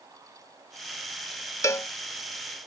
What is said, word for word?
(no speech)